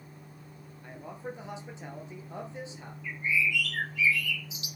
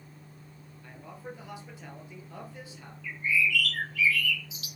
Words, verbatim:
I have offered the hospitality of this house.